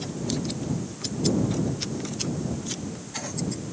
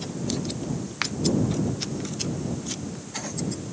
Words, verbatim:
(no speech)